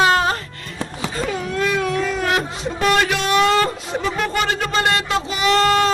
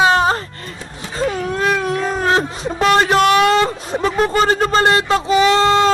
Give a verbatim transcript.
Bayang! Magbukunin yung maleta ko!